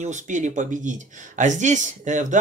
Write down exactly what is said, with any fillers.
не успели победить. А здесь в